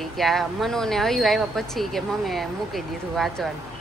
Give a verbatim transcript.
કે આ મનુ ને હયું આવ્યા પછી કે મમ્મી મૂકી દીધું વાંચવાનું.